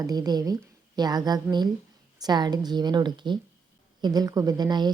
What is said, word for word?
സതീദേവി യാഗാഗ്നിയിൽ ചാടി ജീവനൊടുക്കി. ഇതിൽ കുപിതനായ